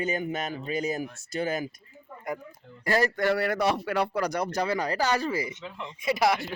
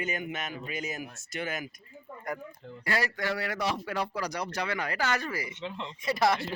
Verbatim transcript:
Brilliant man, brilliant student. এই এটা তো অফ অফ করা যাবে না, এটা আসবে, এটা আসবে।